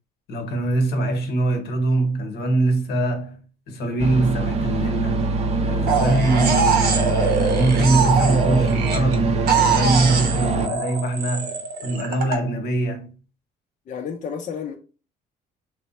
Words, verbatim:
لو كانوا لسه معرفش ان هو يطردهم كان زمان لسه الصليبيين لسه محتليننا. كان زمان آه، ممكن لسه ما كانوش اتطردوا، كان زمان مثلا ممكن نبقى زي ما احنا ونبقى دولة أجنبية. يعني انت مثلا